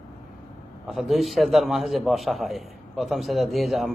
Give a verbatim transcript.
অর্থাৎ দুই সেজদার মাঝে যে বসা হয়, প্রথম সেজদা দিয়ে যা